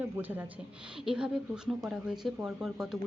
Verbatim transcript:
বোঝা যাচ্ছে। এভাবে প্রশ্ন করা হয়েছে পরপর কতগুলো